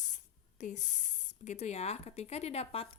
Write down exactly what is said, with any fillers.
begitu ya. Ketika didapatkan